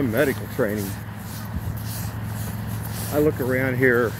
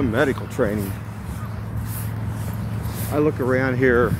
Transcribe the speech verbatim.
medical training. I look around here